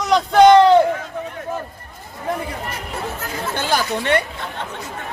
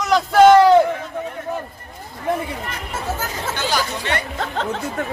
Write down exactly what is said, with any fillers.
লাগছে